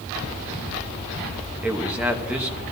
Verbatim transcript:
It was at this